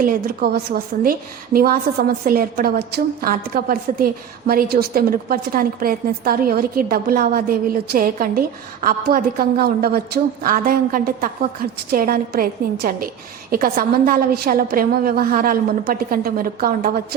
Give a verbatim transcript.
ఎదుర్కోవాల్సి వస్తుంది. నివాస సమస్యలు ఏర్పడవచ్చు. ఆర్థిక పరిస్థితి మరి చూస్తే మెరుగుపరచడానికి ప్రయత్నిస్తారు. ఎవరికి డబ్బు లావాదేవీలు చేయకండి. అప్పు అధికంగా ఉండవచ్చు. ఆదాయం కంటే తక్కువ ఖర్చు చేయడానికి ప్రయత్నించండి. ఇక సంబంధాల విషయాల్లో ప్రేమ వ్యవహారాలు మునుపటి కంటే మెరుగ్గా ఉండవచ్చు.